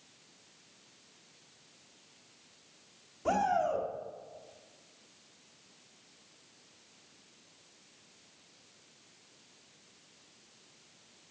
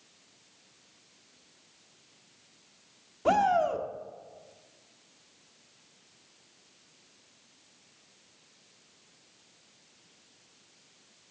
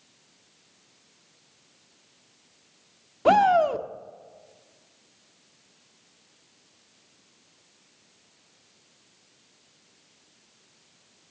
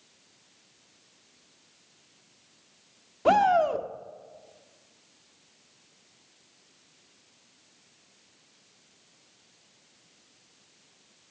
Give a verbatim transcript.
(no speech)